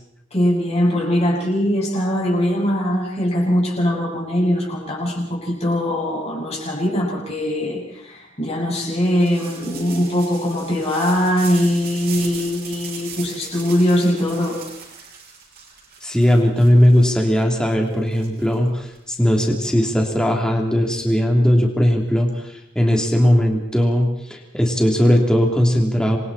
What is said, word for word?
Qué bien, pues mira, aquí estaba, digo, voy a llamar a Ángel, que hace mucho que no hablo con él y nos contamos un poquito nuestra vida, porque ya no sé un poco cómo te va, ni, ni tus estudios y todo. Sí, a mí también me gustaría saber, por ejemplo, s- no sé si estás trabajando, estudiando. Yo, por ejemplo, en este momento estoy sobre todo concentrado